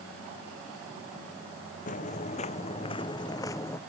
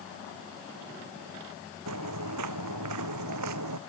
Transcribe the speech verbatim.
(no speech)